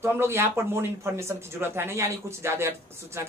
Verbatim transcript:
तो हम लोग यहाँ पर मोर इन्फॉर्मेशन की जरूरत है नहीं, यानी कुछ ज्यादा सूचना